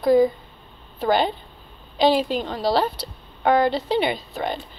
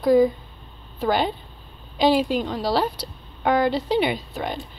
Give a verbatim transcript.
thicker thread. Anything on the left are the thinner thread.